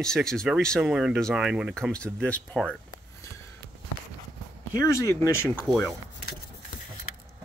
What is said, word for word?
six is very similar in design when it comes to this part. Here's the ignition coil.